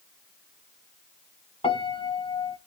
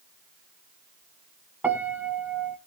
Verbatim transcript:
(no speech)